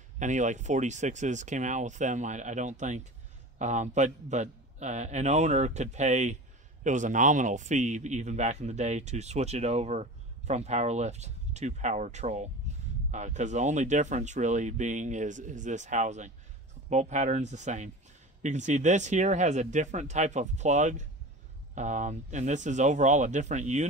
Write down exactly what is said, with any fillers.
any like forty-sixes came out with them. I, I don't think, um, but but uh, an owner could pay. It was a nominal fee even back in the day to switch it over from Powerlift to Power Troll, because uh, the only difference really being is is this housing. So the bolt pattern's the same. You can see this here has a different type of plug, um, and this is overall a different unit.